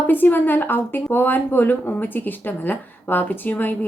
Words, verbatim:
വാപ്പിച്ചി വന്നാൽ ഔട്ടിംഗ് പോവാൻ പോലും ഉമ്മച്ചിക്ക് ഇഷ്ടമല്ല. വാപ്പിച്ചിയുമായി